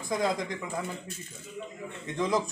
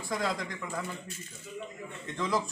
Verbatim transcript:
अवसर आता थे प्रधानमंत्री जी का कि जो लोग